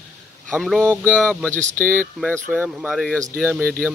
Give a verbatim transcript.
हम लोग मजिस्ट्रेट, मैं स्वयं, हमारे S D M, A D M